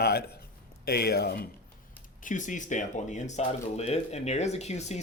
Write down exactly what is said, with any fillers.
a um, Q C stamp on the inside of the lid, and there is a Q C